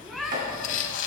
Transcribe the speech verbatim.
(no speech)